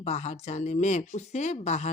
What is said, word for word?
बाहर जाने में। उसे बाहर